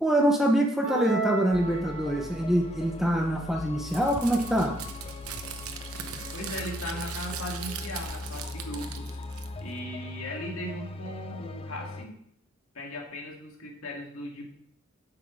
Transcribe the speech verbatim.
Pô, eu não sabia que Fortaleza estava na Libertadores. Ele, ele tá na fase inicial? Como é que tá? Pois é, ele tá na, na fase inicial, na fase de grupo. E é líder junto com o Racing. Perde apenas nos critérios do, de